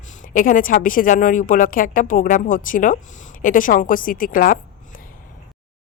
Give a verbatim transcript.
এখানে ছাব্বিশে জানুয়ারি উপলক্ষে একটা প্রোগ্রাম হচ্ছিল, এটা শঙ্কর স্মৃতি ক্লাব।